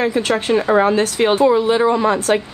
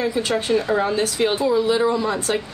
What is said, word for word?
construction around this field for literal months. Like